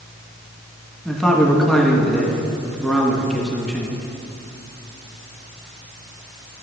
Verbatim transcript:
I thought we were climbing today. The barometer gives no change.